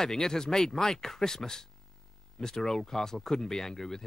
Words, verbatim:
It has made my Christmas. Mister Oldcastle couldn't be angry with him.